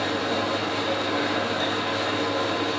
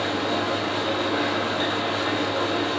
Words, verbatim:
(no speech)